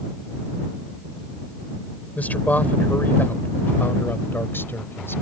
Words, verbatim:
Mister Boffin hurried out and found her on the dark staircase.